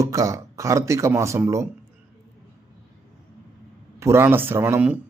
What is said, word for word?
యొక్క కార్తీక మాసంలో పురాణ శ్రవణము,